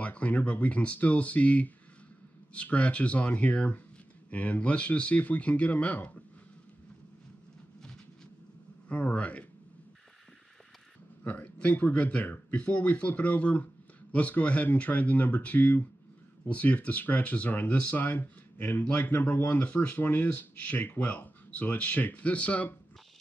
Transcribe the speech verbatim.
a lot cleaner, but we can still see scratches on here, and let's just see if we can get them out. All right. All right, think we're good there. Before we flip it over, let's go ahead and try the number two. We'll see if the scratches are on this side. And like number one, the first one is shake well. So let's shake this up.